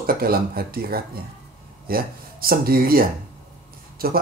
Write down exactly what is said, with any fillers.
ke dalam hadiratnya, ya, sendirian. Coba